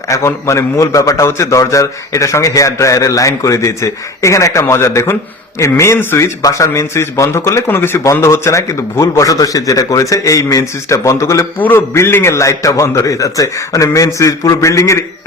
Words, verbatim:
এখন মানে মূল ব্যাপারটা হচ্ছে দরজার এটার সঙ্গে হেয়ার ড্রায়ারের লাইন করে দিয়েছে। এখানে একটা মজার দেখুন, এই মেন সুইচ, বাসার মেন সুইচ বন্ধ করলে কোনো কিছু বন্ধ হচ্ছে না, কিন্তু ভুল বশত সে যেটা করেছে এই মেন সুইচটা বন্ধ করলে পুরো বিল্ডিং এর লাইটটা বন্ধ হয়ে যাচ্ছে। মানে মেন সুইচ পুরো বিল্ডিং এর